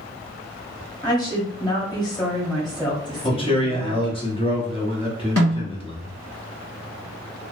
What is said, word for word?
I should not be sorry myself to see. Well, Terry and Alex and Drove, they went up to it timidly.